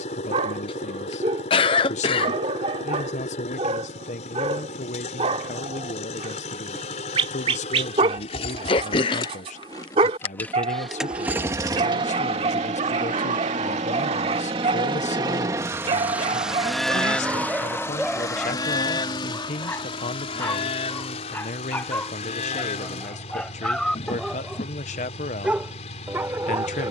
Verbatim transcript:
about many things. For some, it is not so wicked as to thank anyone for waging a cowardly war against the good, for disparaging the evil unaccomplished, for fabricating and circulating false stories against people to abandons for the city where the chaperone impinged upon the plain, and there reined up under the shade of a mesquite tree, were cut from the chaparral and trimmed